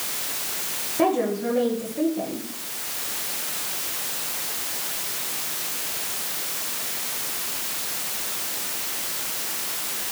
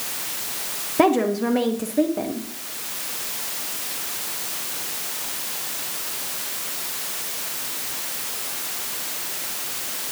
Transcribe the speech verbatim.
Bedrooms were made to sleep in.